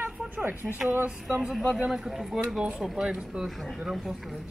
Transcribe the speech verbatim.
Какво човек, смисъл аз там за два дена като горе-долу се оправи без да шампирам, после вече.